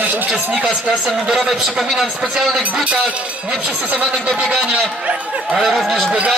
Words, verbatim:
uczestnika z klasy mundurowej, przypominam, w specjalnych butach, nieprzystosowanych do biegania, ale również biegania.